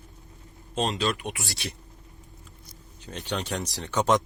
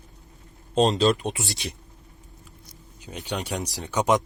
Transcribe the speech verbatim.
on dört otuz iki. Şimdi ekran kendisini kapat.